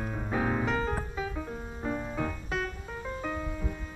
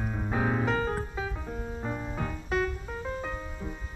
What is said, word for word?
(no speech)